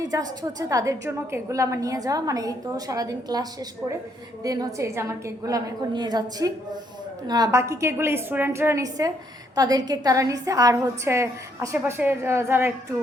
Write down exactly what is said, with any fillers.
Just হচ্ছে তাদের জন্য কেকগুলো আমার নিয়ে যাওয়া, মানে এই তো সারাদিন ক্লাস শেষ করে দেন হচ্ছে এই যে আমার কেকগুলো আমি এখন নিয়ে যাচ্ছি। বাকি কেকগুলো স্টুডেন্টরা নিচ্ছে, তাদের কেক তারা নিচ্ছে, আর হচ্ছে আশেপাশের যারা একটু